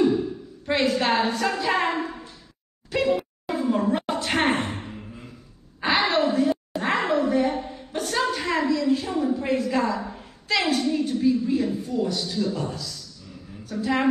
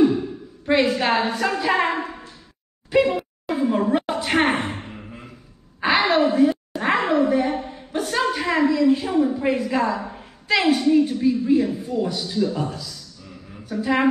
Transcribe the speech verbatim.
Praise God. And sometimes people come from a rough time. Mm-hmm. I know this and I know that. But sometimes being human, praise God, things need to be reinforced to us. Mm-hmm. Sometimes